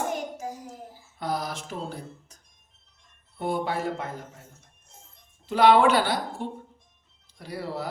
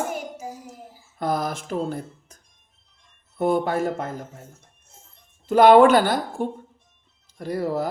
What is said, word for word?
येत आहे. हा स्टोन आहेत. हो पाहिलं पाहिलं पाहिलं. तुला आवडला ना खूप? अरे वा.